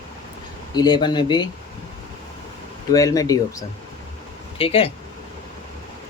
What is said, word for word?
Eleven में B, twelve में D option. ठीक है,